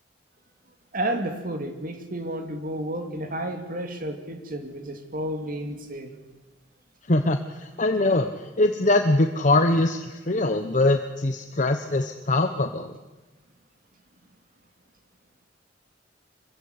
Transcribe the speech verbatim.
And the food, it makes me want to go work in a high pressure kitchen, which is probably insane. I know, it's that vicarious thrill, but the stress is palpable.